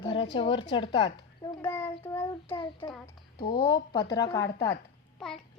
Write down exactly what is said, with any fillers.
घराच्या वर चढतात, तो पत्रा काढतात.